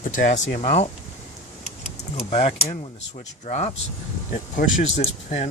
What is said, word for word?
Potassium out. Go back in when the switch drops. It pushes this pin